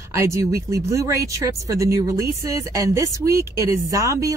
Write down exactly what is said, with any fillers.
I do weekly Blu-ray trips for the new releases, and this week it is Zombie